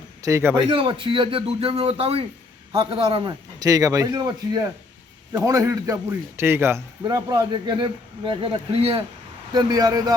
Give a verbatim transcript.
ਠੀਕ ਆ ਬਾਈ ਪਹਿਲਾਂ ਵੱਛੀ ਆ, ਜੇ ਦੂਜੇ ਵੀ ਹੋ ਤਾਂ ਵੀ ਹੱਕਦਾਰ ਆ ਮੈਂ। ਠੀਕ ਆ ਬਾਈ ਪਹਿਲਾਂ ਵੱਛੀ ਆ ਤੇ ਹੁਣ ਹੀਟ ਚ ਪੂਰੀ। ਠੀਕ ਆ ਮੇਰਾ ਭਰਾ ਜੇ ਕਿਸੇ ਨੇ ਲੈ ਕੇ ਰੱਖਣੀ ਹੈ ਤੇ ਨਜ਼ਾਰੇ ਦਾ